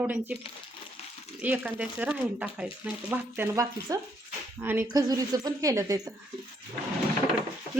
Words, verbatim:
आवड्यांची एखाद्याचं राहीन टाकायचं, नाही तर भागत्यानं बाकीचं. आणि खजुरीचं पण केलं त्याचं.